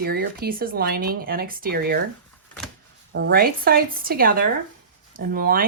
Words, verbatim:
Exterior pieces, lining and exterior. Right sides together and line